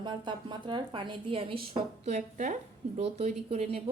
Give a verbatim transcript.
Normal তাপমাত্রার পানি দিয়ে আমি শক্ত একটা ডো তৈরি করে নেব।